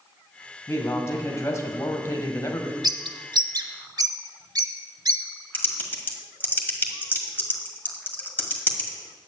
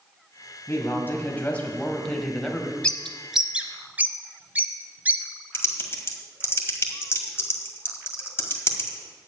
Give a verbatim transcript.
Meanwhile, Dick had dressed with more rapidity than ever before.